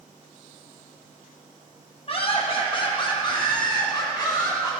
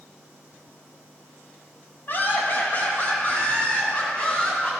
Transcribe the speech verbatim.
(no speech)